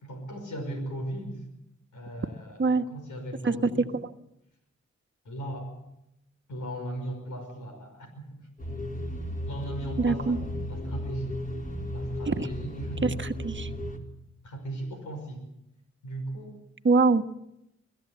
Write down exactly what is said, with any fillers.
Donc, quand il y avait le Covid, euh, Ouais, quand il y avait le ça se passait Covid, comment? là, là, on a mis en place la, là, on a mis en place la, D'accord. la stratégie. La stratégie Quelle du, stratégie? stratégie offensive. Du coup, Waouh!